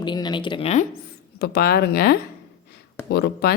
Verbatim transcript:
அப்படின்னு நினைக்கிறேங்க. இப்போ பாருங்கள், ஒரு பஞ்ச்